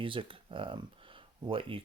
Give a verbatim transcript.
music, um, what you